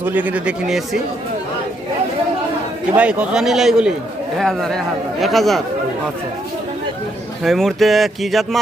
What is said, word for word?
গুলি কিন্তু দেখে নিয়েছি কি ভাই কত নিলে এইগুলি এক হাজার এক হাজার এক হাজার আচ্ছা এই মুহূর্তে কি জাত